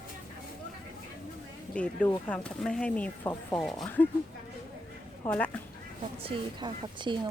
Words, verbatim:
บีบดูค่ะไม่ให้มีฝอๆ พอละผักชีค่ะผักชี